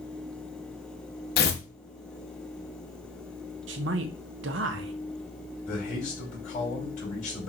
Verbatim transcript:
She might die. The haste of the column to reach the